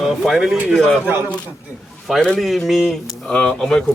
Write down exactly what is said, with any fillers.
finally finally me Amay